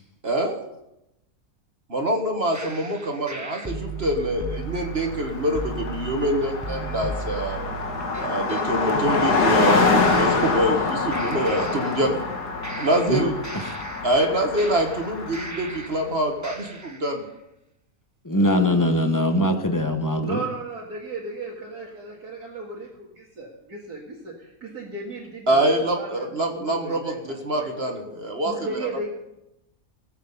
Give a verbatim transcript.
ah man auch nochmal sa momo kamar asa shufta na inen denkar mero daga biyomen dan na sa da ke mutum din da bisu ne da tumjar nazil ay nazil la tubu gidi da fi club house ba shi tumjar na na na na na ma ka da ma ga dage dage kana kana kana Allah wuri kissa kissa kissa kissa jamil ay lam lam lam robot isma bidan wasil